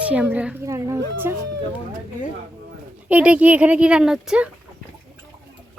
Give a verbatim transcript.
আমরা কি রান্না হচ্ছে? এটা কি এখানে কি রান্না হচ্ছে?